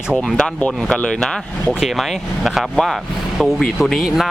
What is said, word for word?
ชมด้านบนกันเลยนะโอเคไหมนะครับว่าตัวหวีดตัวนี้น่า